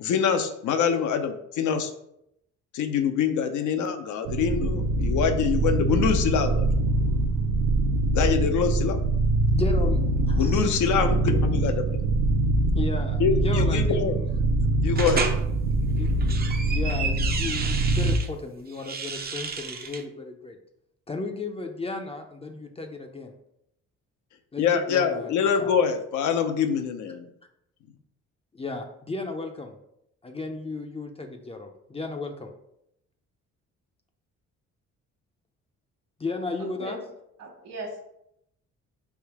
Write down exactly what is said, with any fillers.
finance magalimu adam finance sai junubin gadenena gadrin iwaje yuganda bundu sila daje de lo sila jero bundu sila mungkin kami gadap ya you, you, you go ahead. Yeah, it's very important when you want to get a point, and it's really very great. Can we give uh, Diana and then you take it again? Let's yeah, yeah, Diana. Let her go ahead. But I never give me the name. Yeah, Diana, welcome. Again, you you will take it, Jero. Diana, welcome. Diana, are you okay. with us? Uh, yes.